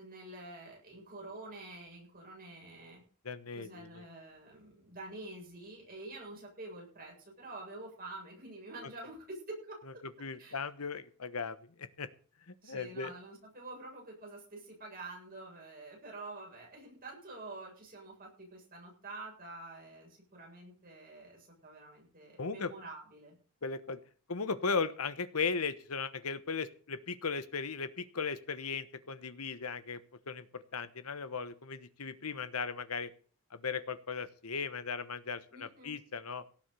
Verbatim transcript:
nel in corone in corone cos'è, Dannesi, sì. ehm, danesi e io non sapevo il prezzo, però avevo fame, quindi mi Okay. mangiavo queste Non co capivi il cambio e pagavi. Eh Sì, no, beh. non sapevo proprio che cosa stessi pagando, ehm, però vabbè. Intanto ci siamo fatti questa nottata e sicuramente è stata veramente Comunque memorabile. quelle co comunque poi ol anche quelle ci sono anche poi le s le piccole esperi le piccole esperienze condivise anche che poi sono importanti, no, alle vol come dicevi prima andare magari a bere qualcosa assieme, andare a mangiarsi una Mh-mh. pizza, no?